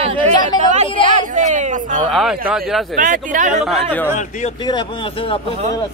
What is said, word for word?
Ya me lo tiré. Ah, estaba a tirarse. Va a tirarlo. Al tío Tigre se pueden hacer la puesta.